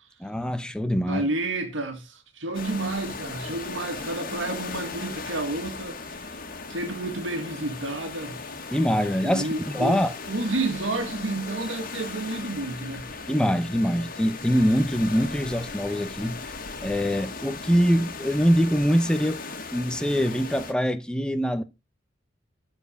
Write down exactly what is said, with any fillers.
Ah, show demais. Palhetas, show demais, cara, show demais. Cada praia é mais bonita que a outra, sempre muito bem visitada. Demais, velho. Assim, E lá, os, os resorts, então, devem ter evoluído muito, né? demais, demais. Tem, tem muitos, muitos resorts novos aqui. É, o que eu não indico muito seria você vir pra praia aqui na